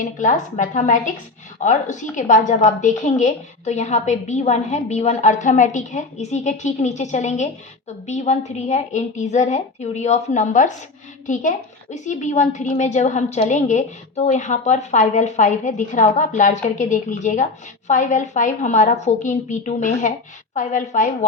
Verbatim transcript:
In class mathematics. और उसी के बाद जब आप देखेंगे तो यहाँ पे बी वन है, बी वन अर्थमेटिक है। इसी के ठीक नीचे चलेंगे तो बी वन थ्री है, इंटीजर है, थ्योरी ऑफ नंबर्स, ठीक है। इसी बी वन थ्री में जब हम चलेंगे तो यहाँ पर फाइव एल फाइव है, दिख रहा होगा, आप लार्ज करके देख लीजिएगा। फाइव एल फाइव हमारा फोकिन पी टू में है। Five L five